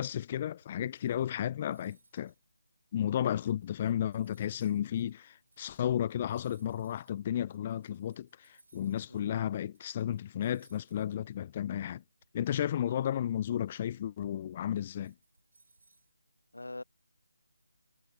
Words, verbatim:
بس في كده في حاجات كتير قوي في حياتنا بقت الموضوع بقى يخض، فاهم؟ لو انت تحس ان في ثوره كده حصلت مره واحده، الدنيا كلها اتلخبطت والناس كلها بقت تستخدم تليفونات، الناس كلها دلوقتي بقت تعمل اي حاجه. انت شايف الموضوع ده من منظورك شايفه عامل ازاي؟